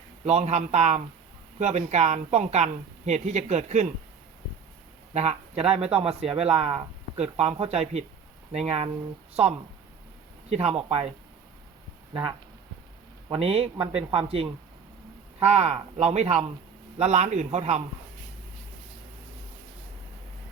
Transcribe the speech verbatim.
ลองทำตามเพื่อเป็นการป้องกันเหตุที่จะเกิดขึ้นนะฮะจะได้ไม่ต้องมาเสียเวลาเกิดความเข้าใจผิดในงานซ่อมที่ทำออกไปนะฮะวันนี้มันเป็นความจริงถ้าเราไม่ทำแล้วร้านอื่นเขาท